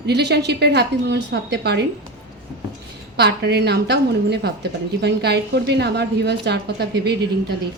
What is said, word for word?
রিলেশনশিপের happy moments ভাবতে পারেন, পার্টনারের নামটাও মনে মনে ভাবতে পারেন। ডিভাইন গাইড করবেন আমার ভিউয়ার্স, যার কথা ভেবে রিডিংটা দেখ